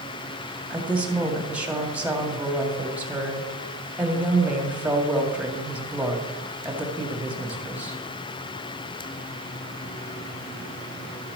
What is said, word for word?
At this moment a sharp sound of a rifle was heard, and the young man fell weltering in his blood at the feet of his mistress.